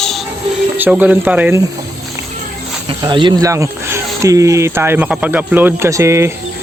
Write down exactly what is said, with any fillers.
So ganun pa rin, uh, yun lang, di tayo makapag-upload kasi